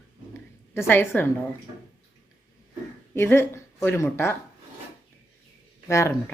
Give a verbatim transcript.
ഇത് സൈസ് കണ്ടോ? ഇത് ഒരു മുട്ട, വേറെ മുട്ട.